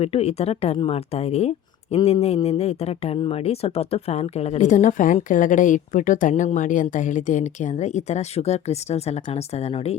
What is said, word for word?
ಬಿಟ್ಟು ಈ ಥರ ಟರ್ನ್ ಮಾಡ್ತಾಯಿರಿ. ಹಿಂದಿಂದ ಹಿಂದಿಂದ ಈ ಥರ ಟರ್ನ್ ಮಾಡಿ ಸ್ವಲ್ಪ ಹೊತ್ತು ಫ್ಯಾನ್ ಕೆಳಗಡೆ ಇದನ್ನು ಫ್ಯಾನ್ ಕೆಳಗಡೆ ಇಟ್ಬಿಟ್ಟು ತಣ್ಣಗೆ ಮಾಡಿ ಅಂತ ಹೇಳಿದ್ದೆ ಏನಕ್ಕೆ ಅಂದರೆ ಈ ಥರ ಶುಗರ್ ಕ್ರಿಸ್ಟಲ್ಸ್ ಎಲ್ಲ ಕಾಣಿಸ್ತಾ ಇದೆ ನೋಡಿ,